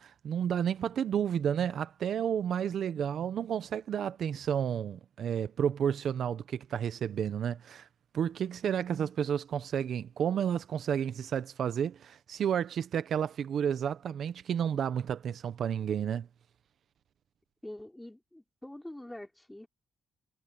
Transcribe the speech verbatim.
Não dá nem para ter dúvida, né? Até o mais legal não consegue dar atenção é, proporcional do que que tá recebendo, né? Por que que será que essas pessoas conseguem, como elas conseguem se satisfazer se o artista é aquela figura exatamente que não dá muita atenção para ninguém, né? Sim, e todos os artistas